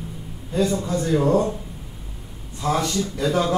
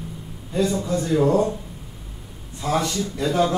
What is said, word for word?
해석하세요. 사십에다가